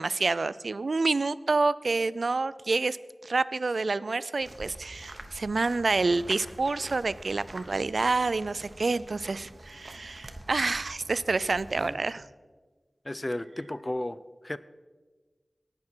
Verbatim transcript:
Demasiado, así un minuto que no llegues rápido del almuerzo y, pues, se manda el discurso de que la puntualidad y no sé qué, entonces, ah, es estresante ahora. Es el típico jefe